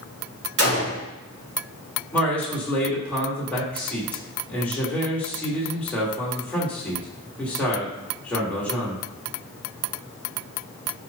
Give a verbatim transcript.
Marius was laid upon the back seat, and Javert seated himself on the front seat, beside Jean Valjean.